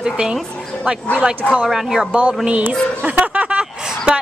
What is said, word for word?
Things like we like to call around here a Baldwinese. But